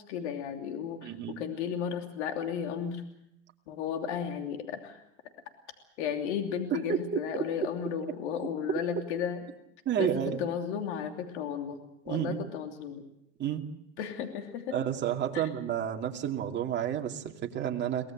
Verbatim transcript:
كده يعني و... اهم. وكان جالي مرة استدعاء ولي أمر، وهو بقى يعني يعني إيه البنت جالها استدعاء ولي أمر و... والولد كده. بس أيوه، كنت أيوه. مظلومة على فكرة، والله والله إمم، كنت مظلومة. إمم. أنا صراحةً أنا نفس الموضوع معايا، بس الفكرة إن أنا